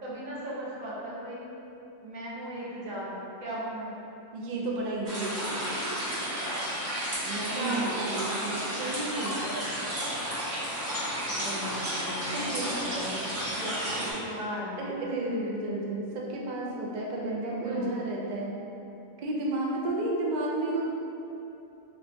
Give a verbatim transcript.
कभी ना समझ पाता कोई, मैं हूं एक जान, क्या हूं मैं। ये तो बड़ा इजी है। क्या है? सोचो ना। हाँ। अरे अरे अरे रुक जा रुक जा, सबके पास होता है पर बंदा उलझा रहता है। कहीं दिमाग तो नहीं, दिमाग में